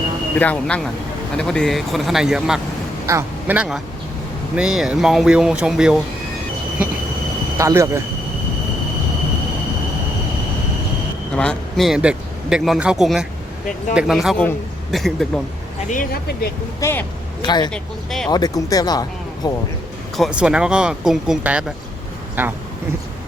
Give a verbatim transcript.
บิดาผมนั่งก่อนอันนี้พอดีคนข้างในเยอะมากอ้าวไม่นั่งเหรอนี่มองวิวชมวิวตาเลือกเลยใช่ไหมนี่เด็กเด็กนนท์เข้ากรุงไงเด็กนนท์เข้ากรุงเด็กเด็กนนท์อันนี้ครับเป็นเด็กกรุงเทพใครเด็กกรุงเทพอ๋อเด็กกรุงเทพแล้วเหรอโอ้โหส่วนนั้นก็กรุงกรุงแต๊ดอ่ะอ้าว